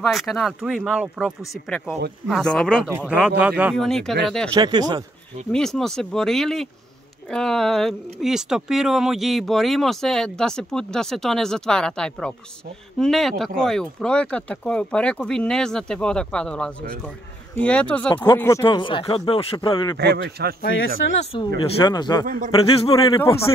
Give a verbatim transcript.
Ovaj kanal tu i malo propusi preko asfalta dole. Da, da, da. I on nikad radeš. Čekaj sad. Mi smo se borili, i stopirujemo i borimo se da se to ne zatvara, taj propust. Ne, tako je u projekat, tako je, pa rekao vi ne znate voda kada dolazi u skoro. I eto zatvoriše se sve. Pa koliko to, kad beoše pravili put? Pa jesenas u... Jesenas, da. Pred izbor ili posle?